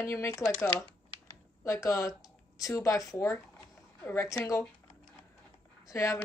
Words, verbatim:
And you make like a like a two by four, a rectangle. So you have